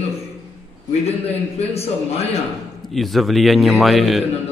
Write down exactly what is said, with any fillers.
Из-за влияния майя